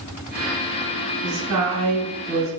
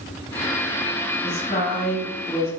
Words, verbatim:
The sky was